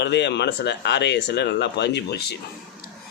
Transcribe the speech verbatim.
என் மனசில் ஆர்ஏஎஸ்ல நல்லா பதிஞ்சு போச்சு.